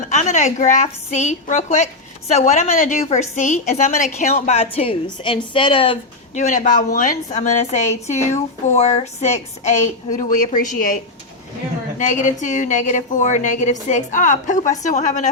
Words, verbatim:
I'm going to graph C real quick. So what I'm going to do for C is I'm going to count by twos. Instead of doing it by ones, I'm going to say two, four, six, eight. Who do we appreciate? Negative two, negative four, negative six. Ah, oh, poop, I still don't have enough